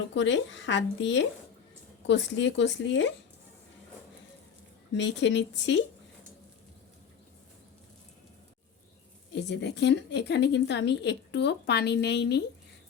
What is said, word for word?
করে হাত দিয়ে কষলিয়ে কষলিয়ে মেখে নিচ্ছি। এই যে দেখেন এখানে কিন্তু আমি একটুও পানি নেইনি,